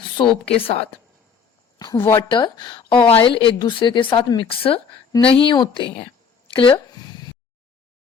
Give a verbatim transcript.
Soap के साथ। Water और ऑयल एक दूसरे के साथ मिक्स नहीं होते हैं। क्लियर?